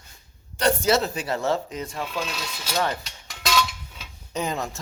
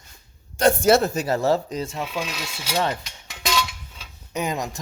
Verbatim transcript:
That's the other thing I love, is how fun it is to drive. And on top